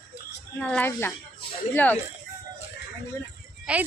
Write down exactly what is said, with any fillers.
না লাইভ না ব্লগ এই